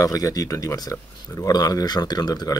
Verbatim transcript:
Africa T twenty മത്സരം ഒരുപാട് നാളുകൾക്ക് ശേഷമാണ് തിരുവനന്തപുരത്ത് കളി